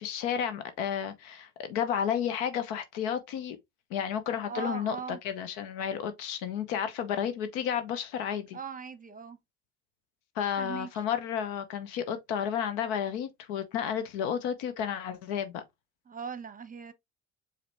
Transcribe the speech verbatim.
في الشارع آه، جاب عليا حاجة في احتياطي، يعني ممكن احط اه لهم اه نقطة كده عشان ما يلقطش، ان انتي عارفة براغيث بتيجي على البشر اه عادي. عادي اه. ف... فهماكي. فمرة كان في قطة غالبا عندها براغيث واتنقلت لقطتي، وكان عذاب بقى. اه لا هي